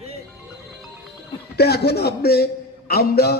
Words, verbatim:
এখন আপনি আমরা